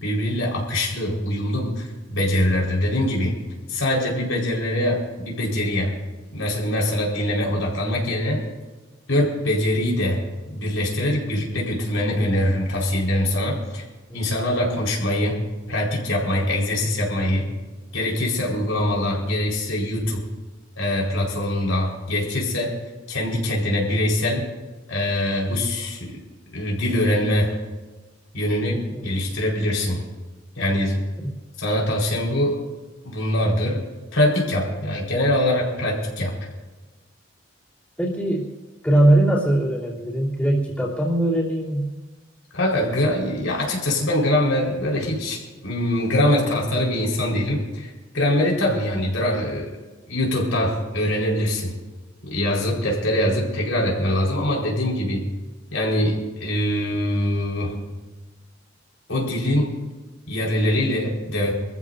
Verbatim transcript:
birbiriyle akışlı, uyumlu becerilerdir. Dediğim gibi sadece bir becerilere, bir beceriye, mesela, mesela dinlemeye odaklanmak yerine dört beceriyi de birleştirerek birlikte götürmeni öneririm, tavsiye ederim sana. İnsanlarla konuşmayı, pratik yapmayı, egzersiz yapmayı, gerekirse uygulamalar, gerekirse YouTube e, platformunda, gerekirse kendi kendine bireysel e, bu dil öğrenme yönünü geliştirebilirsin. Yani sana tavsiyem bu, bunlardır. Pratik yap. Yani genel olarak pratik yap. Peki grameri nasıl öğrenebilirim? Direkt kitaptan mı öğreneyim? Kanka ya açıkçası ben gramer böyle hiç ım, gramer taraftarı bir insan değilim. Grameri tabii yani YouTube'dan öğrenebilirsin. Yazıp deftere yazıp tekrar etmen lazım ama dediğim gibi yani e, o dilin yerlileriyle de